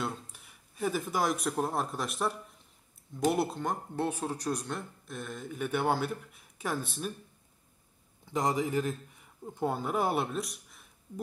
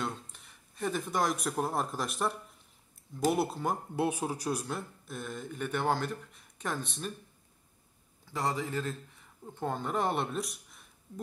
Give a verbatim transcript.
Hedefi daha yüksek olan arkadaşlar bol okuma, bol soru çözme e, ile devam edip kendisinin daha da ileri puanları alabilir.